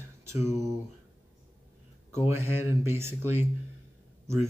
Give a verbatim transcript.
to go ahead and basically review